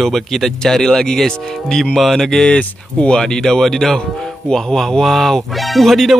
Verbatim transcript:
Coba kita cari lagi guys. Di mana guys? Wadidaw, wadidaw. Wah, wah, wow. Wadidaw.